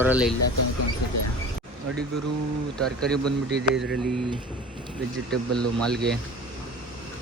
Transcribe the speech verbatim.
ಬರಲ್ಲ ಇಲ್ಲ ಅಂತ ಅನಿಸುತ್ತೆ. ನೋಡಿ ಗುರು, ತರಕಾರಿ ಬಂದ್ಬಿಟ್ಟಿದೆ ಇದರಲ್ಲಿ, ವೆಜಿಟೇಬಲ್ಲು ಮಾಲ್ಗೆ